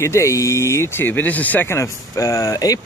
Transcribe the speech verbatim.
Good day, YouTube. It is the second of uh, April.